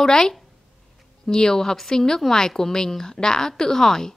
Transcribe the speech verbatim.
đấy? Nhiều học sinh nước ngoài của mình đã tự hỏi